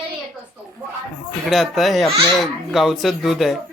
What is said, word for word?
तिकडे आता हे आपल्या गावचं दूध आहे.